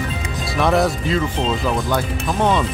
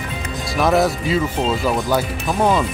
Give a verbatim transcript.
It's not as beautiful as I would like it. Come on.